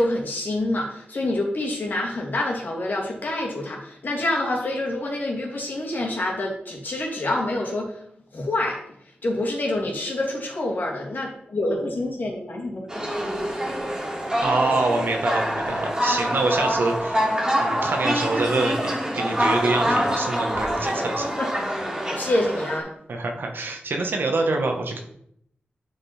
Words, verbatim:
很腥嘛，所以你就必须拿很大的调味料去盖住它。那这样的话，所以就如果那个鱼不新鲜啥的，只其实只要没有说坏，就不是那种你吃得出臭味的，那有的不新鲜你完全都可以。哦，我明白了，我明白了。行，那我下次看那个时候在这给你留一个样子，是吗？我去测一下。谢谢你啊。行，那先聊到这儿吧，我去。